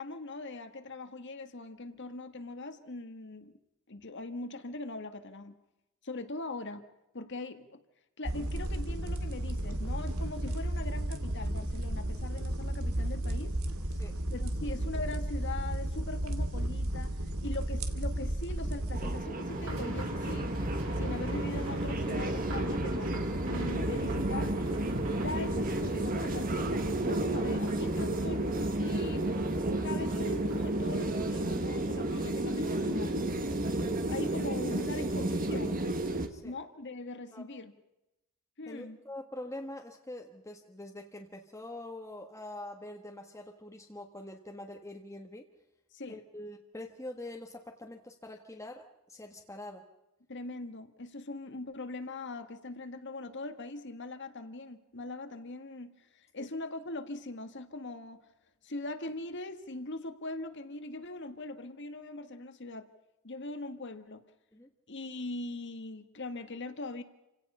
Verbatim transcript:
¿no? De a qué trabajo llegues o en qué entorno te muevas, mm, yo, hay mucha gente que no habla catalán. Sobre todo ahora, porque hay... cla- creo que entiendo lo que me dices, ¿no? Es como si fuera una gran capital, Barcelona, a pesar de no ser la capital del país. Sí. Pero sí, es una gran ciudad, es súper cosmopolita. Y lo que, lo que sí, los, la sensación que sí tengo, y eso sí, sin haber vivido en otra ciudad, de visitar, era esa hay como una disposición, ¿no? De, de recibir. El Hmm. único problema es que des- desde que empezó a haber demasiado turismo con el tema del Airbnb, Sí, el precio de los apartamentos para alquilar se ha disparado. tremendo. Eso es un, un problema que está enfrentando, bueno, todo el país y Málaga también. Málaga también es Sí, una cosa loquísima. O sea, es como ciudad que mires, incluso pueblo que mires. Yo vivo en un pueblo, por ejemplo, yo no vivo en Barcelona ciudad. Yo vivo en un pueblo. ujú. Y claro, mi alquiler todavía.